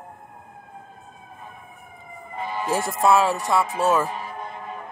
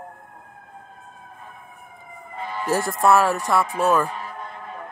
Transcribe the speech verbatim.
There's a fire on the top floor.